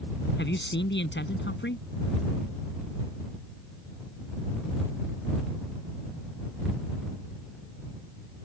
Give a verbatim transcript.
Have you seen the intendant, Humphrey?